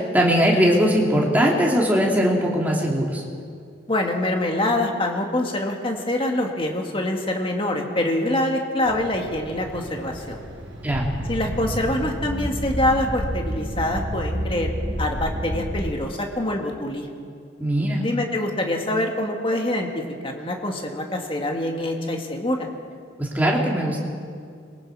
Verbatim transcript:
También hay riesgos importantes o suelen ser un poco más seguros. Bueno, en mermeladas, pan o conservas canceras los riesgos suelen ser menores, pero igual es clave la higiene y la conservación. Ya. Si las conservas no están bien selladas o esterilizadas, pueden crear bacterias peligrosas como el botulismo. Mira. Dime, ¿te gustaría saber cómo puedes identificar una conserva casera bien hecha y segura? Pues claro que me gusta.